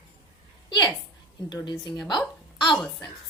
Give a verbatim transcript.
Yes, introducing about ourselves.